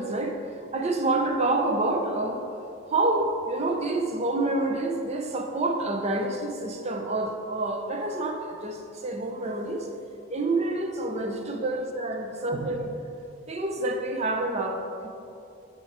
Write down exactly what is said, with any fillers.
right? I just want to talk about uh, how you know these home remedies they support a digestive system, or uh, let us not just say home remedies, ingredients of vegetables and certain things that we have in our